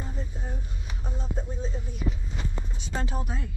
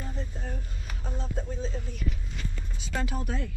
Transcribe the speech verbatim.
love it though. I love that we literally spent all day